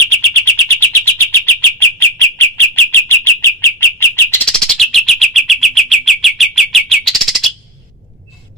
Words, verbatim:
(no speech)